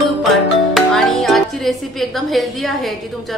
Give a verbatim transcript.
दुपार आणि आजची रेसिपी एकदम हेल्दी आहे ती तुमच्या